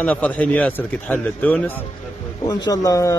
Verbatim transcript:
انا فرحين ياسر كي تحلت تونس وان شاء الله